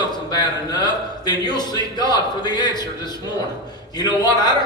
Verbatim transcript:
something bad enough, then you'll seek God for the answer this morning. You know what? I